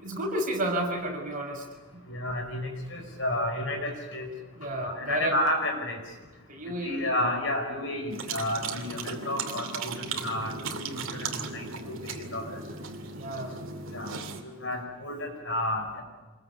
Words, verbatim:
It's good to see South Africa, to be honest. Yeah, the next is uh, United States, uh, Yeah, United direct Arab Emirates. The U A E. uh, yeah U A E, uh, the withdraw one thousand uh, two hundred ninety-two million dollars. Yeah, Yeah, it has more than uh,